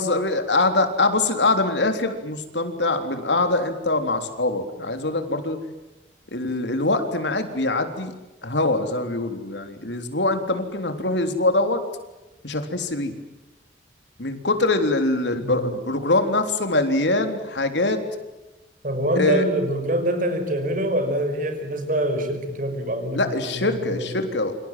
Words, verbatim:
قاعدة قاعد- بص، القعدة من الآخر مستمتع بالقعدة أنت مع أصحابك. عايز أقول لك برضو ال... الوقت معاك بيعدي هوا زي ما بيقولوا. يعني الأسبوع أنت ممكن هتروح الأسبوع دوت مش هتحس بيه من كتر ال... ال- البر- البروجرام نفسه مليان حاجات. طب هو انت آه، البروجرام ده انت اللي بتعمله ولا هي في ناس بقى شركة كده بيبقوا عاملينه لا، كلهم؟ الشركة الشركة